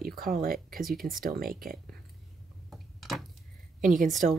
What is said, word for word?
you call it, because you can still make it. And you can still